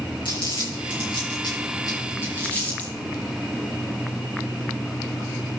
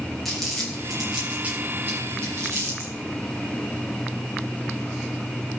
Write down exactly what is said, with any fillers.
(no speech)